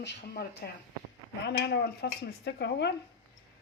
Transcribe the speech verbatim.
مش حمرتها معانا هنا. والفص مستكه اهو